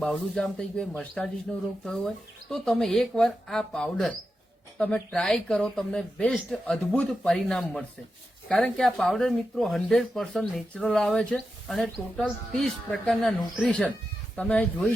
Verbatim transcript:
બાવડું જામ થઈ ગયું હોય, મર્સરાઇટિસનો રોગ થયો હોય તો તમે એકવાર આ પાવડર તમે ટ્રાય કરો, તમને બેસ્ટ અદ્ભુત પરિણામ મળશે. કારણ કે આ પાવડર મિત્રો હંડ્રેડ પર્સન્ટ નેચરલ આવે છે અને ટોટલ ત્રીસ પ્રકારના ન્યુટ્રિશન તમે જોઈ